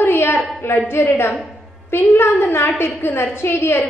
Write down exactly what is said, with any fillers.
லட்ஜரிடம் Finland நாட்டிற்கு நற்செய்தி